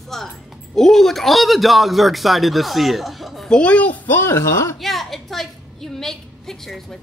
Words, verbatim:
fun. Oh, look, all the dogs are excited to see it. Foil fun, huh? Yeah, it's like you make pictures with